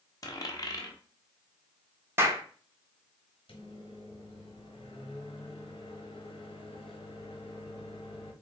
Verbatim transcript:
(no speech)